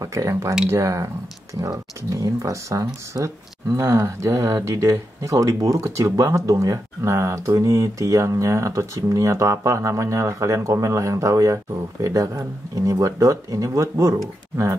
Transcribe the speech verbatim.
pakai yang panjang, tinggal giniin, pasang, set. Nah, jadi deh. Ini kalau diburu kecil banget dong ya. Nah, tuh ini tiangnya atau chimney atau apalah namanya lah, kalian komen lah yang tahu ya. Tuh, beda kan? Ini buat dot, ini buat buru. Nah,